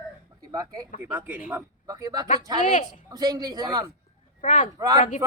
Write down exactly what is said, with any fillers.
Baki-baki. Baki-baki ni, ma'am. Baki-baki challenge. Ang sa English na, ma'am? Frog. Frog.